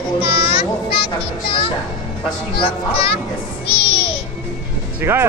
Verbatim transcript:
ゴールド賞を獲得しました。走りはアロピーです。違うよ。